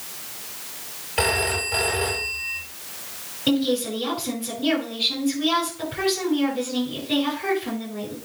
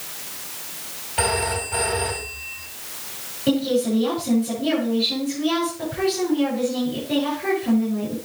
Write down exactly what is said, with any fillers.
In case of the absence of near relations, we ask the person we are visiting if they have heard from them lately.